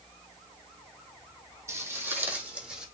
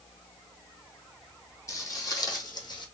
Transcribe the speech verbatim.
(no speech)